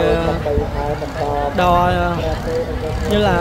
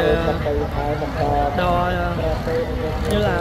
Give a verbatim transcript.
đò như là